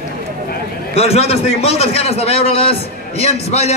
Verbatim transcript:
Doncs nosaltres tenim moltes ganes de veure-les i ens balla